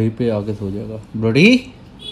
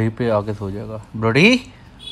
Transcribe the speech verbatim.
यहीं पे आके सो जाएगा। ब्रोडी